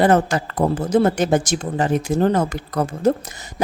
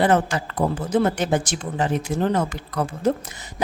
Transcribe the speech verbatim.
ನಾವು ತಟ್ಕೊಬೋದು, ಮತ್ತು ಬಜ್ಜಿ ಬೋಂಡ ರೀತಿಯೂ ನಾವು ಬಿಟ್ಕೊಬೋದು.